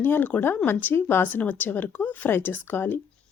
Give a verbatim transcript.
ధనియాలు కూడా మంచి వాసన వచ్చే వరకు ఫ్రై చేసుకోవాలి.